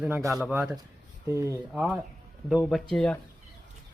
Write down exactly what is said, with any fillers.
ਦੇ ਨਾਲ ਗੱਲਬਾਤ। ਤੇ ਆ ਦੋ ਬੱਚੇ ਆ